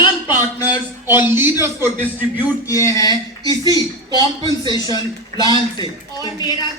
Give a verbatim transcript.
Partners और leaders को distribute किए हैं इसी कॉम्पनसेशन प्लान से। और मेरा